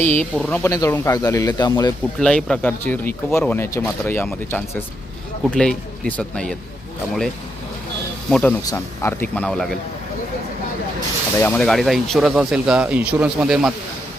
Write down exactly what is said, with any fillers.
ही पूर्णपणे जळून खाक झालेली आहे, त्यामुळे कुठल्याही प्रकारची रिकवर होण्याचे मात्र यामध्ये चान्सेस कुठलेही दिसत नाही आहेत. त्यामुळे मोठं नुकसान आर्थिक म्हणावं लागेल. आता यामध्ये गाडीचा इन्शुरन्स असेल का, इन्शुरन्समध्ये मात्र